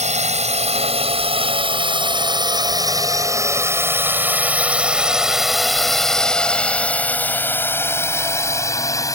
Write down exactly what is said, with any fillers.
(no speech)